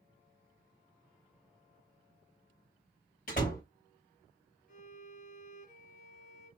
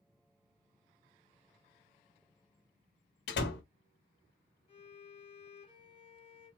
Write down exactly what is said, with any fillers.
(no speech)